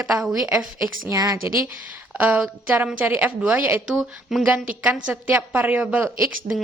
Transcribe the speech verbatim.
ketahui f(x)-nya. Jadi, e, cara mencari f dua yaitu menggantikan setiap variabel x dengan